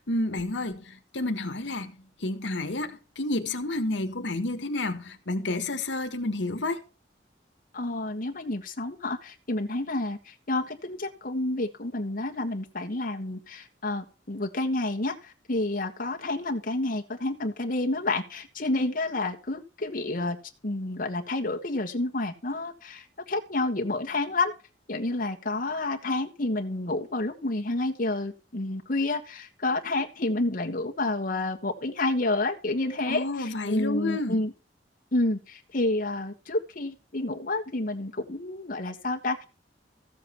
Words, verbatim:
Ừm, bạn ơi, cho mình hỏi là hiện tại á, cái nhịp sống hàng ngày của bạn như thế nào? Bạn kể sơ sơ cho mình hiểu với. Ờ, nếu mà nhịp sống hả? Thì mình thấy là do cái tính chất công việc của mình á là mình phải làm, ờ, vượt ca ngày nhá, thì, à, có tháng làm ca ngày, có tháng làm ca đêm á bạn. Cho nên á là cứ cái bị, ờ, ừm, gọi là, thay đổi cái giờ sinh hoạt nó nó khác nhau giữa mỗi tháng lắm. Giống như là có, a, tháng thì mình ngủ vào lúc mười hai giờ, ừm, khuya, có tháng thì mình lại ngủ vào, à, một đến hai giờ á, kiểu như Ồ, thế. vậy luôn Ừm, ha? ừm, ừm, thì, ờ, trước khi đi ngủ á thì mình cũng, gọi là, sao ta?